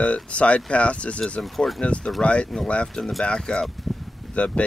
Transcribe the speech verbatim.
The side pass is as important as the right and the left and the backup. The